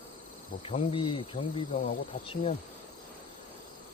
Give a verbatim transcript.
뭐 경비, 경비병하고 다치면